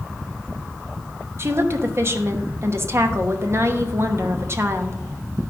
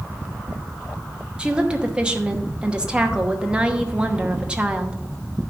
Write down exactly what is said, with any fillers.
She looked at the fisherman and his tackle with the naive wonder of a child.